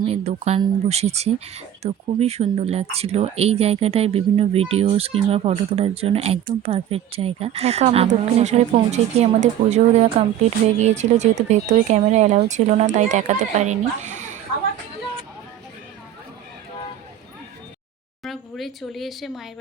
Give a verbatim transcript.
দোকান বসেছে, তো খুবই সুন্দর লাগছিল। এই জায়গাটায় বিভিন্ন ভিডিওস কিংবা ফটো তোলার জন্য একদম পারফেক্ট জায়গা। দেখো আমরা দক্ষিণেশ্বরে পৌঁছে গিয়ে আমাদের পুজো দেওয়া কমপ্লিট হয়ে গিয়েছিল, যেহেতু ভেতরে ক্যামেরা অ্যালাউ ছিল না তাই দেখাতে পারিনি। আমরা ঘুরে চলে এসে মায়ের